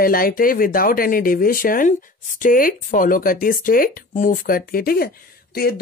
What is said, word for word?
कहलाते without any deviation, state follow करती है, स्टेट मूव करती है, ठीक है। तो ये